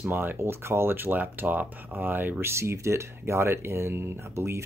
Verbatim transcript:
My old college laptop. I received it, got it in, I believe,